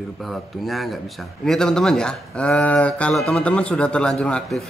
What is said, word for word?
dirubah waktunya nggak bisa. Ini teman-teman ya, e, kalau teman-teman sudah terlanjur aktif